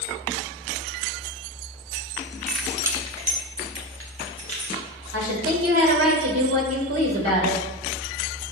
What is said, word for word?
I should think you had a right to do what you please about it.